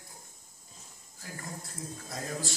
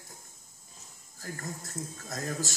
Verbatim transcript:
I don't think I ever